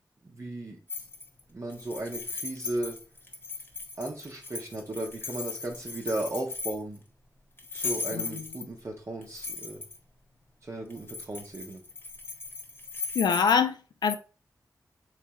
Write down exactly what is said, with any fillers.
wie man so eine Krise anzusprechen hat oder wie kann man das Ganze wieder aufbauen zu einem guten Vertrauens, äh, zu einer guten Vertrauensebene? Ja, also